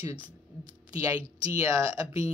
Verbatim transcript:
to th- the idea of being